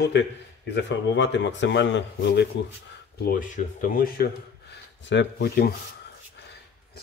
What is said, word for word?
і зафарбувати максимально велику площу, тому що це потім